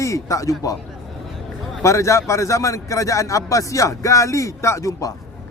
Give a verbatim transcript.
tak jumpa. Pada pada zaman kerajaan Abbasiyah, gali tak jumpa.